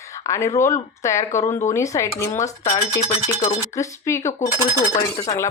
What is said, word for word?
आणि रोल तयार करून दोन्ही साईडनी मस्त आलटी पलटी करून क्रिस्पी कुरकुरीत होईपर्यंत चांगला